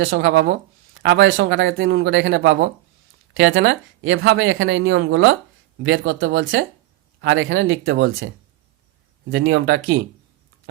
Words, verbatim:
সংখ্যা পাবো, আবার এই সংখ্যাটাকে তিন গুণ করে এখানে পাবো, ঠিক আছে না? এভাবে এখানে এই নিয়মগুলো বের করতে বলছে আর এখানে লিখতে বলছে যে নিয়মটা কি।